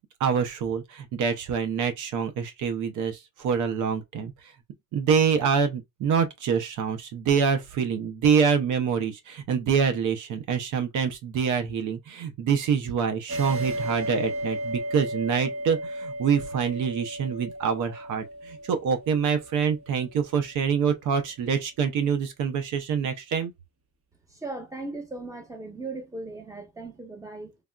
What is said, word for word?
our soul. That's why night song stay with us for a long time. They are not just sounds, they are feeling, they are memories, and they are lesson, and sometimes they are healing. This is why song hit harder at night, because night uh, we finally listen with our heart. So okay my friend, thank you for sharing your thoughts. Let's continue this conversation next time. Sure. Thank you so much. Have a beautiful day ahead. Thank you. Bye bye.